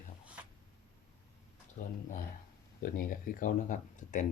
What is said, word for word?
ครับส่วนอ่าตัวนี้ก็คือเขานะครับเต็ม